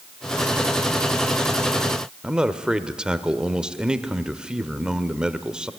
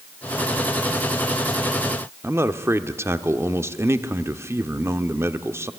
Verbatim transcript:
I'm not afraid to tackle almost any kind of fever known to medical science.